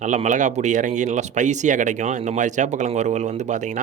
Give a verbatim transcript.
நல்லா மிளகாய் பொடி இறங்கி நல்லா ஸ்பைஸியாக கிடைக்கும். இந்த மாதிரி சேப்பக்கிழங்கு வறுவல் வந்து பார்த்திங்கன்னா